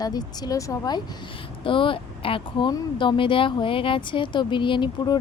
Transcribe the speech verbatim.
দিচ্ছিল সবাই। তো এখন দমে দেওয়া হয়ে গেছে, তো বিরিয়ানি পুরো